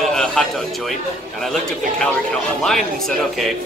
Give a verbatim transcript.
a hot dog joint, and I looked up the calorie count online and said, okay,